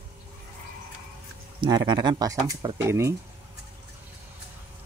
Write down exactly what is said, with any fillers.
Nah rekan-rekan, pasang seperti ini.